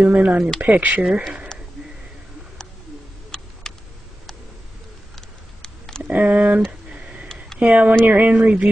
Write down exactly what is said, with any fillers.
Zoom in on your picture. And yeah, when you're in review